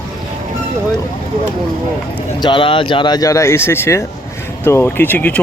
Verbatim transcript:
যারা যারা যারা এসেছে তো কিছু কিছু